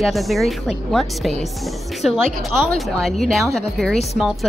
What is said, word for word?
You have a very clean workspace. So like all of one, you now have a very small